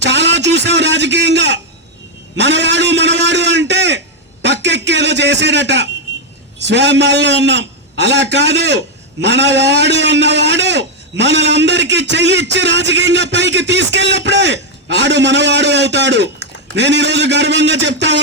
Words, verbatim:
చాలా చూసాం రాజకీయంగా. మనవాడు మనవాడు అంటే పక్కెక్కేదో చేసేదట. స్వయంలో ఉన్నాం. అలా కాదు, మనవాడు అన్నవాడు మనందరికీ చెయ్యిచ్చి రాజకీయంగా పైకి తీసుకెళ్ళినప్పుడే ఆడు మనవాడు అవుతాడు. నేను ఈరోజు గర్వంగా చెప్తా